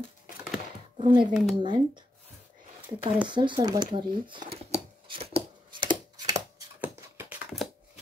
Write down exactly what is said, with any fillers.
un eveniment pe care să-l sărbătoriți.